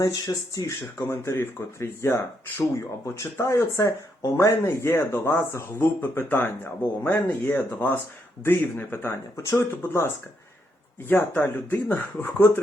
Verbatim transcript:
Найчастіших коментарів, котрі я чую або читаю, це «У мене є до вас глупе питання» або «У мене є до вас дивне питання». Почуйте, будь ласка, я та людина, у котрій